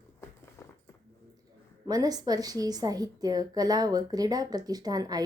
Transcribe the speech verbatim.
मनस्पर्शी साहित्य, कला व क्रीडा प्रतिष्ठान